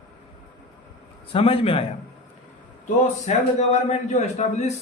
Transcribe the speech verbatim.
समझ में आया। तो सेल्फ गवर्नमेंट जो एस्टेब्लिश